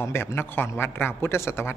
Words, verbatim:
แบบนครวัดราวพุทธศตวรรษ